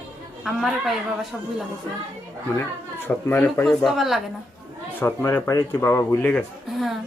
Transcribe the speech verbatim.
আমারে পাই বাবা সব ভুলে গেছে। মানে সৎমারে পাই বাবা লাগে না, সৎমারে পাই কি বাবা ভুলে গেছে? হ্যাঁ।